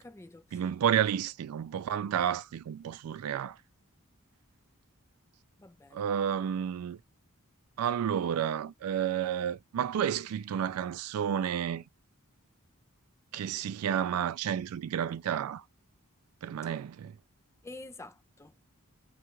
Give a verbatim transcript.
capito. quindi un po' realistica, un po' fantastica, un po' surreale. Va bene. Ehm, allora, eh, ma tu hai scritto una canzone che si chiama Centro di gravità permanente? Esatto.